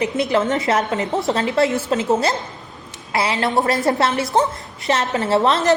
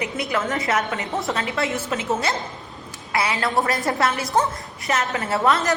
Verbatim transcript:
டெக்னிக்கில் வந்து ஷேர் பண்ணியிருக்கோம். ஸோ கண்டிப்பாக யூஸ் பண்ணிக்கோங்க. அண்ட் உங்கள் ஃப்ரெண்ட்ஸ் அண்ட் ஃபேமிலிஸ்க்கும் ஷேர் பண்ணுங்கள். வாங்க